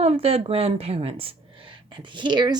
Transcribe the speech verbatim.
of the grandparents. And here's